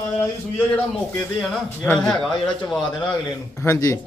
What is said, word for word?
ਦੀ ਸੂਈ ਆ ਜਿਹੜਾ ਮੌਕੇ ਤੇ ਆ ਨਾ ਜਿਹੜਾ ਹੈਗਾ ਜਿਹੜਾ ਚਵਾ ਦੇਣਾ ਅਗਲੇ ਨੂੰ ਹਾਂਜੀ